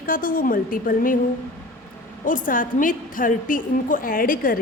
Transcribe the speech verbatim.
का तो वो मल्टीपल में हो और साथ में थर्टी इनको ऐड करें